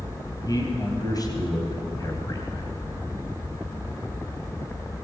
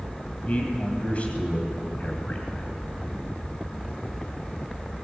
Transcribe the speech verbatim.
He understood everything.